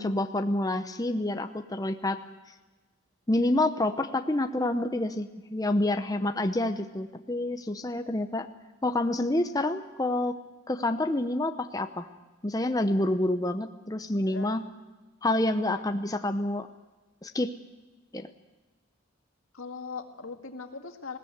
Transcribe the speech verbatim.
coba formulasi biar aku terlihat minimal proper tapi natural, ngerti gak sih? Yang biar hemat aja gitu. Tapi susah ya ternyata. Kalau kamu sendiri sekarang kalau ke kantor minimal pakai apa? Misalnya lagi buru-buru banget, terus minimal hal yang gak akan bisa kamu skip gitu. Kalau rutin aku tuh sekarang